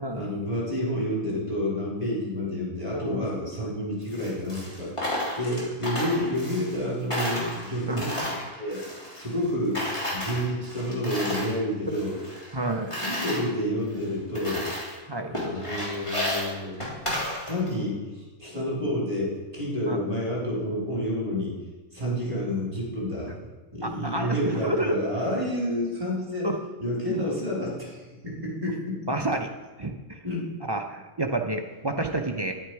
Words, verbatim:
あの、分厚い本を読んでると何ページまで読んで、あとはさんぶんのいちぐらいかなとか。で、読み読みたの経験ですごく充実したものを読められるけど、はい。一人で読んでると、はい。あの単に下の方で Kindle でお前あとこの本を読むのにさんじかんじゅっぷんだ。あ、あ、読めるだとか、ああいう感じで余計なお世話だって。まさに。あ、やっぱりね、私たちね、